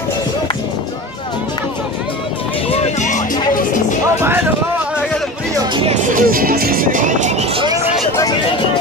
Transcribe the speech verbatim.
Oh, bueno, oh, haga frío.